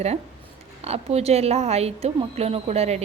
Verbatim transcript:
ಪೂಜೆ ಎಲ್ಲ ಆಯಿತು, ಮಕ್ಕಳು ಕೂಡ ರೆಡಿ